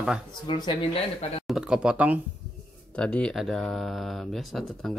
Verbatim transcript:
Apa? Sebelum saya pindahin daripada sempat kau potong tadi ada biasa tetangga